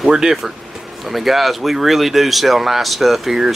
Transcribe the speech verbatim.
we're different. I mean, guys, we really do sell nice stuff here.